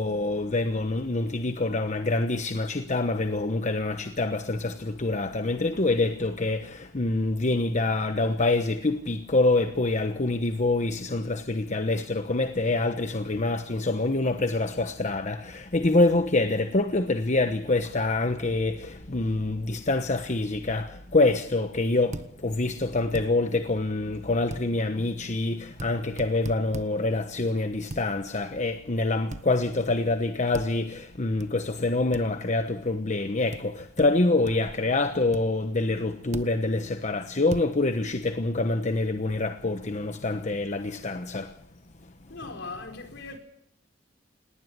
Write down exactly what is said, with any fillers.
vengo, non, non ti dico da una grandissima città, ma vengo comunque da una città abbastanza strutturata, mentre tu hai detto che mh, vieni da, da un paese più piccolo e poi alcuni di voi si sono trasferiti all'estero come te, altri sono rimasti, insomma ognuno ha preso la sua strada. E ti volevo chiedere, proprio per via di questa anche mh, distanza fisica, questo che io ho visto tante volte con, con altri miei amici anche che avevano relazioni a distanza, e nella quasi totalità dei casi mh, questo fenomeno ha creato problemi. Ecco, tra di voi ha creato delle rotture, delle separazioni, oppure riuscite comunque a mantenere buoni rapporti nonostante la distanza?